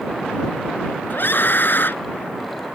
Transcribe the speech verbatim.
(no speech)